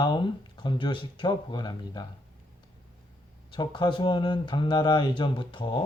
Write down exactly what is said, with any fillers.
다음 건조시켜 보관합니다. 적하수원은 당나라 이전부터